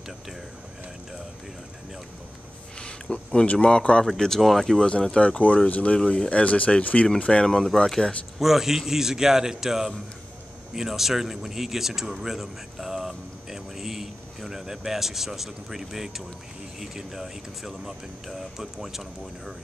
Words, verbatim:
up there, and uh, you know, nailed the ball. When Jamal Crawford gets going like he was in the third quarter, is it literally, as they say, feed him and fan him on the broadcast? Well, he he's a guy that, um, you know, certainly when he gets into a rhythm, um, and when he, you know, that basket starts looking pretty big to him, he, he can uh, he can fill him up and uh, put points on the board in a hurry.